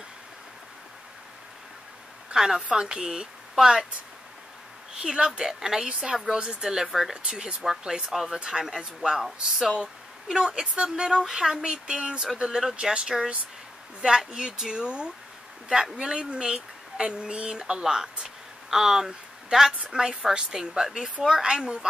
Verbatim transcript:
kind of funky, but he loved it. And I used to have roses delivered to his workplace all the time as well. So, you know, it's the little handmade things or the little gestures that you do that really make and mean a lot. Um, that's my first thing. But before I move